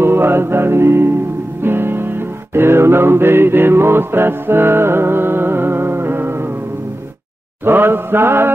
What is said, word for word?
as ali. Eu não dei demonstração, só sabe